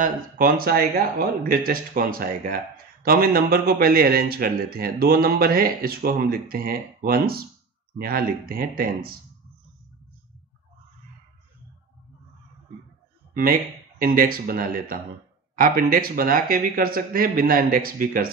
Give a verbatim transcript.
कौन सा आएगा और ग्रेटेस्ट कौन सा आएगा। तो हम इन नंबर को पहले अरेंज कर लेते हैं। दो नंबर है, इसको हम लिखते हैं वंस, यहां लिखते हैं टेंस। मैं इंडेक्स बना लेता हूं। आप इंडेक्स बना के भी कर सकते हैं, बिना इंडेक्स भी कर सकते हैं।